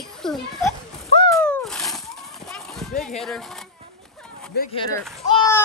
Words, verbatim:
Big hitter. Big hitter. Oh!